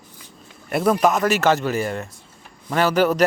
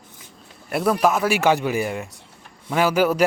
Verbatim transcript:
একদম তাড়াতাড়ি গাছ বেড়ে যাবে, মানে ওদের ওদের